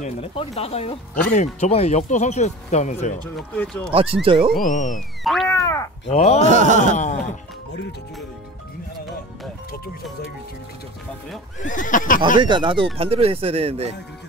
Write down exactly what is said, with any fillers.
옛날에? 허리 나가요. 어머님 저번에 역도 선수였다면서요? 네, 저 역도 했죠. 아 진짜요? 어. 어. 와. 머리를 저쪽에 눈 하나가 네. 저쪽이 정상이고 이쪽이 비정상. 아 그래요? 아 그러니까 나도 반대로 했어야 되는데. 아, 그렇게